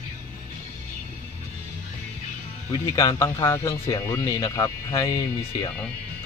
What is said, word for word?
วิธีการตั้งค่าเครื่องเสียงรุ่นนี้นะครับให้มีเสียง